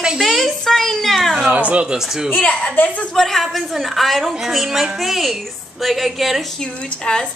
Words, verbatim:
face right now. No, Isabel does too. Yeah, this is what happens when I don't clean uh-huh. my face. Like, I get a huge ass